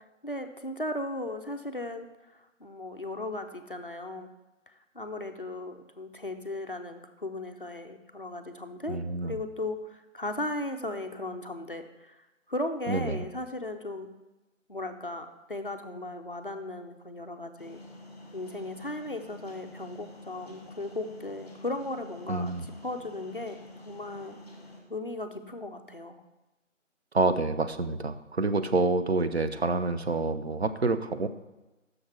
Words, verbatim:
근데 진짜로 사실은 뭐 여러 가지 있잖아요. 아무래도 좀 재즈라는 그 부분에서의 여러 가지 점들 음. 그리고 또 가사에서의 그런 점들 그런 게 네네. 사실은 좀 뭐랄까 내가 정말 와닿는 그런 여러 가지 인생의 삶에 있어서의 변곡점, 굴곡들 그런 거를 뭔가 음. 짚어주는 게 정말 의미가 깊은 것 같아요. 아 네 맞습니다. 그리고 저도 이제 자라면서 뭐 학교를 가고